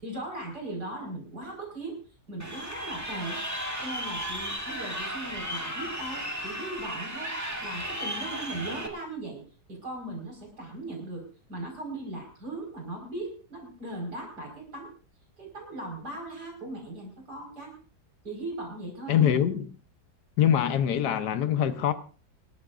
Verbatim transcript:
Thì rõ ràng cái điều đó là mình quá bất hiếu, mình quá là tệ. Cho nên là chị bây giờ chị suy nghĩ lại biết ơn, chị hy vọng thôi là cái tình yêu của mình lớn lao như vậy thì con mình nó sẽ cảm nhận được, mà nó không đi lạc hướng, mà nó biết, nó đền đáp lại cái tấm cái tấm lòng bao la của mẹ dành cho con chăng? Chị hy vọng vậy thôi. Em hiểu, nhưng mà em nghĩ là là nó cũng hơi khó.